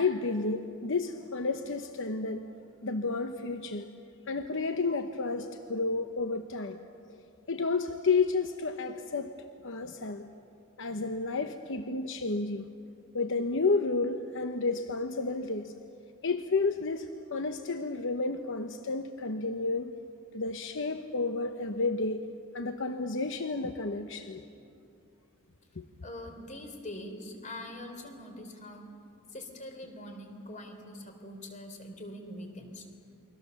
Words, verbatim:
I believe this honesty strengthens the bond future and creating a trust grow over time. It also teaches to accept ourselves as a life keeping changing with a new rule and responsibilities. It feels this honesty will remain constant, continuing to the shape over every day and the conversation and the connection. Uh, these days, I also notice how sisterly bonding quietly supports us during weekends.